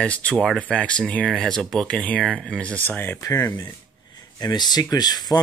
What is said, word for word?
has two artifacts in here. It has a book in here, and it's inside a pyramid. And the secrets from